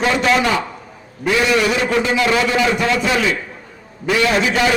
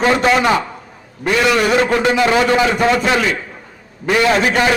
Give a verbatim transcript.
కోరుతా ఉన్నా, మీరు ఎదుర్కొంటున్న రోజువారీ సమస్యల్ని మీ అధికారి